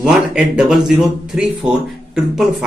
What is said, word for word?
one eight double zero three four triple five